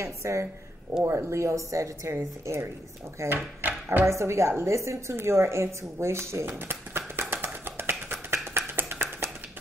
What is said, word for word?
Cancer, or Leo, Sagittarius, Aries, okay? All right, so we got listen to your intuition.